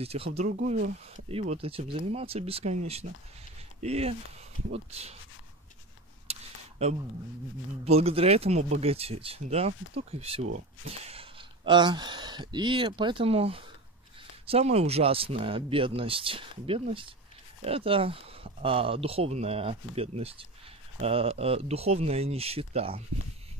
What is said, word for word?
их в другую, и вот этим заниматься бесконечно. И вот благодаря этому богатеть, да, только и всего. А, и поэтому самая ужасная бедность, бедность это а, духовная бедность, а, а, духовная нищета.